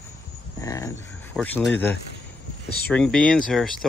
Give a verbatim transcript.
And fortunately, the, the string beans are still